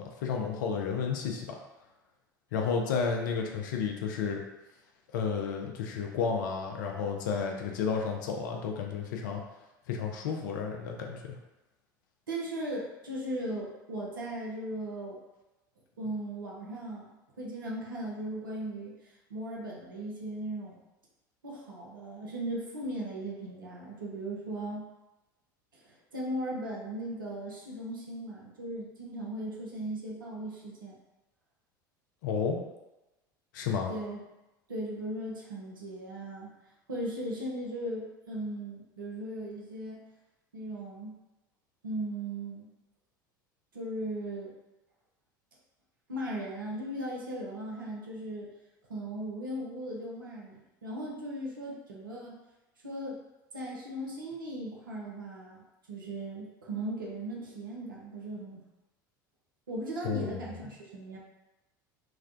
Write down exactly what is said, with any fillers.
非常浓厚的人文气息吧。然后在那个城市里，就是呃，就是逛啊，然后在这个街道上走啊，都感觉非常非常舒服，让人的感觉。但是就是我在这个嗯网上会经常看到，就是关于墨尔本的一些那种不好的，甚至负面的一些评价，就比如说。在墨尔本那个市中心嘛，就是经常会出现一些暴力事件。哦，是吗？对对，就比如说抢劫啊，或者是甚至就是嗯，比如说有一些那种嗯，就是骂人啊，就遇到一些流浪汉，就是可能无缘无故的就骂你，然后就是说整个说在市中心那一块儿的话，就是可能给人的体验感不是很好。我不知道你的感受哦。是什么样。